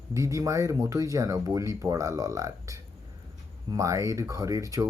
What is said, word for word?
দিদিমায়ের মতোই যেন বলি পড়া ললাট। মায়ের ঘরের চৌ